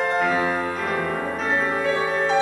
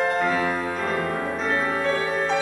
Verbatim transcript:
(no speech)